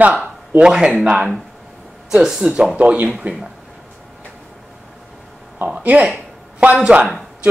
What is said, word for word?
那我很难这四种都 implement， 好，因为翻转。